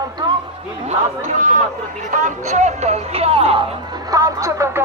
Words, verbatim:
ମାତ୍ର ତିରିଶ ପାଞ୍ଚ ଟଙ୍କା ପାଞ୍ଚ ଟଙ୍କା